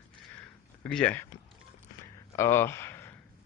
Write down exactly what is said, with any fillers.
Takže uh,